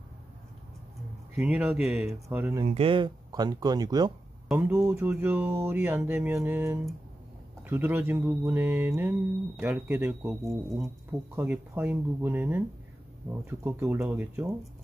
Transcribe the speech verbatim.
균일하게 바르는 게 관건이고요. 점도 조절이 안 되면은 두드러진 부분에는 얇게 될 거고, 움푹하게 파인 부분에는 어, 두껍게 올라가겠죠.